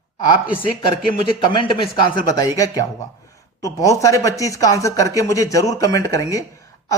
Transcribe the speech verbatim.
आप इसे करके मुझे कमेंट में इसका आंसर बताइएगा क्या होगा। तो बहुत सारे बच्चे इसका आंसर करके मुझे जरूर कमेंट करेंगे।